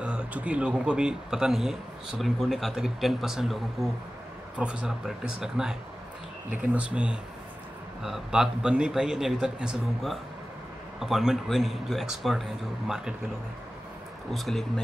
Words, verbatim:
चूँकि लोगों को भी पता नहीं है, सुप्रीम कोर्ट ने कहा था कि टेन परसेंट लोगों को प्रोफेसर ऑफ प्रैक्टिस रखना है, लेकिन उसमें बात बन नहीं पाई, यानी अभी तक ऐसे लोगों का अपॉइंटमेंट हुए नहीं जो एक्सपर्ट हैं, जो मार्केट के लोग हैं, तो उसके लिए